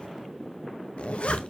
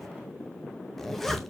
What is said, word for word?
(no speech)